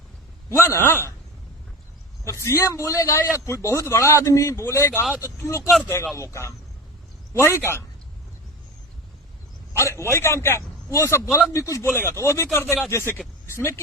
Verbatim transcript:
हुआ ना। तो सीएम बोलेगा या कोई बहुत बड़ा आदमी बोलेगा तो तुम लोग कर देगा वो काम, वही काम। अरे वही काम क्या, वो सब गलत भी कुछ बोलेगा तो वो भी कर देगा, जैसे कि इसमें